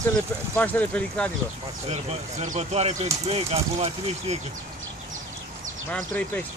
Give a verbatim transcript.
Paștele pelicanilor. Sărbătoare pentru ei, că acum trei știe că... Mai am trei pești.